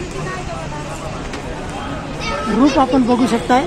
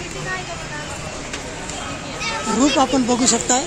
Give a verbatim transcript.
रूप आपण बघू शकताय.